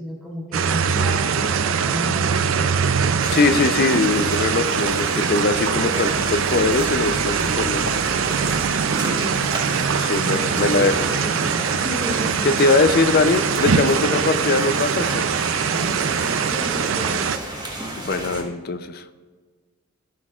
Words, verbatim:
sino como que... Sí, sí, sí, es relación de que tenga así como tantos poderes y los poderes. Sí, me la dejo. ¿Qué te iba a decir, Dani? Le echamos una partida de patas. Bueno, a ver, entonces.